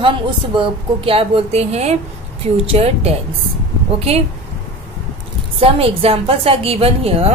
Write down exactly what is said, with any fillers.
हम उस वर्ब को क्या बोलते हैं, future tense. Okay, some examples are given here.